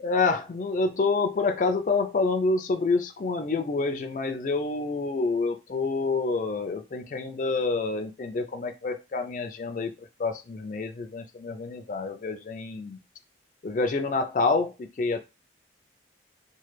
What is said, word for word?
É, não, eu tô, por acaso eu tava falando sobre isso com um amigo hoje, mas eu, eu tô, eu tenho que ainda entender como é que vai ficar a minha agenda aí para os próximos meses antes de eu me organizar. Eu viajei em, eu viajei no Natal, fiquei